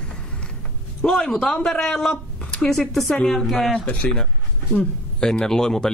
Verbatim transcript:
Loimu Tampereella ja sitten sen jälkeen... Mä sitten siinä mm. ennen loimupeliä